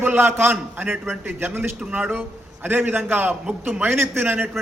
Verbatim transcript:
ఖాన్ అనేటువంటి జర్నలిస్ట్ ఉన్నాడు. అదేవిధంగా ముగ్ధు మైనుద్దీన్ అనేటువంటి